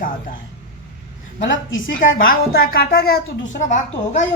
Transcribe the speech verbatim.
आता है, मतलब इसी का एक भाग होता है, काटा गया तो दूसरा भाग तो होगा ही।